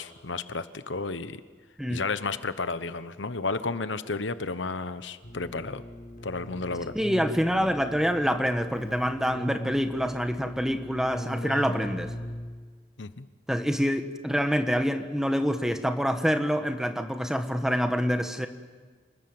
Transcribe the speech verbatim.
más práctico y, mm. y sales más preparado, digamos, ¿no? Igual con menos teoría, pero más preparado para el mundo laboral. Y al final, a ver, la teoría la aprendes porque te mandan ver películas, analizar películas, al final lo aprendes. Uh-huh. Y si realmente a alguien no le gusta y está por hacerlo, en plan, tampoco se va a esforzar en aprenderse